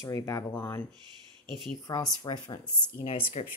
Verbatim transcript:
Babylon. If you cross-reference, you know, scripture